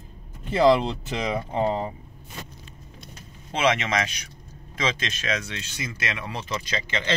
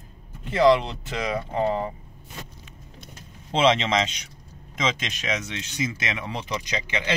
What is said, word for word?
kialudt a olajnyomás töltése, ez is szintén a motorcsekkel